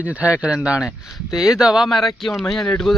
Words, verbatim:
जिथे खरेंदाने तो ये दवा मैं रखी हूँ महीना लेट गो